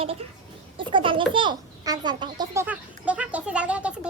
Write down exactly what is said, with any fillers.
देखा, इसको डालने से आग जलता है। कैसे देखा देखा कैसे जल गया, कैसे